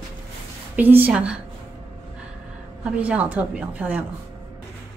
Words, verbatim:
冰箱，它冰箱好特别，好漂亮哦。